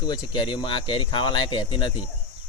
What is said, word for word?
હોય છે કેરીઓમાં આ કેરી ખાવા લાયક રહેતી નથી।